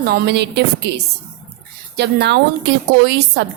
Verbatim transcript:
nominative case, जब noun के कोई सब